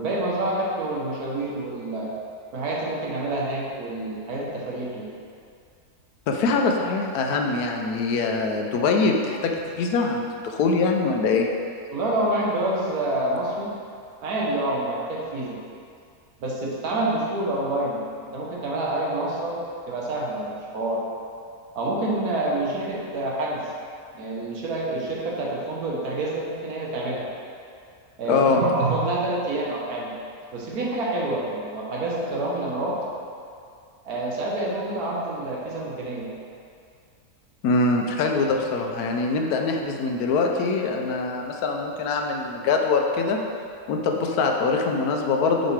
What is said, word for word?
باقي المزرعة الأكل والمشاوير والحاجات اللي ممكن نعملها هناك والحاجات التفاريح دي. طب في حاجة صحيح أهم، يعني هي دبي بتحتاج فيزا عند الدخول يعني ولا إيه؟ لا لو رايح جواز مصري عادي اه محتاج فيزا، بس بتتعمل بسهولة أونلاين. أنت ممكن تعملها على أي منصة تبقى سهلة مش حوار، أو ممكن آه، شركة حجز، يعني الشركة الشركة بتاعت الفندق اللي بتحجز لك ممكن هي اللي تعملها. آه، بتاخد آه بتاخد لها تلات أيام أو حاجة. بس في حاجة حلوة، يعني لو حجزت طيران من الإمارات آه، ساعتها يبقى ممكن عرض الفيزا مجانية. امم حلو ده بصراحة، يعني نبدأ نحجز من دلوقتي. أنا مثلا ممكن أعمل جدول كده وأنت تبص على التواريخ المناسبة برضو